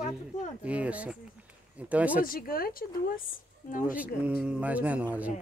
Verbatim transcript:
quatro plantas. Isso. Então, duas essa... gigantes e duas não duas gigantes. Mais duas menores. É.